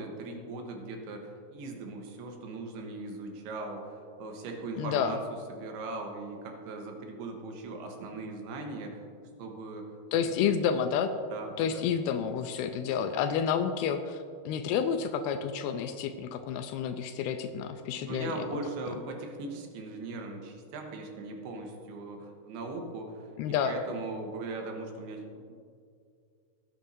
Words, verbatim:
три года где-то из дому все, что нужно мне изучал, э, всякую Да. информацию собирал и как-то за три года получил основные знания, чтобы То есть из дома, да? То да, есть да. из дома вы все это делали. А для науки не требуется какая-то ученая степень, как у нас у многих стереотипное У меня впечатление вот больше такое? по техническим инженерным частям, конечно, не полностью в науку, и Да. поэтому благодаря тому, что у меня